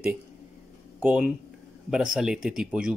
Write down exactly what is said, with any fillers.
Con brazalete tipo lluvia.